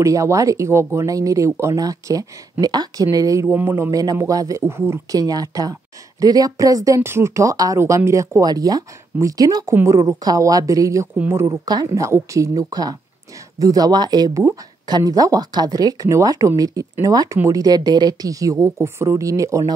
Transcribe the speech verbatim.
Ũrĩa warĩ igongona-inĩ rĩu onake nĩ akenereirwo mũno mena mũgathe Uhuru Kenyatta. Rĩrĩa President Ruto arũgamire kwaria, mũingĩ no kumũrũrũka wambĩrĩirie kumũrũrũka na ũkĩinũka. Thutha wa Embu, kanitha wa Catholic nĩ watumũrire ndereti hiũ gũkũ bũrũri-inĩ ona